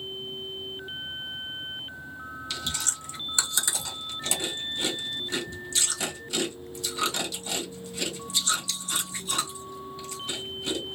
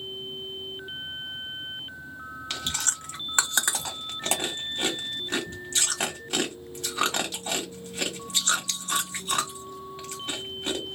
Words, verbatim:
(no speech)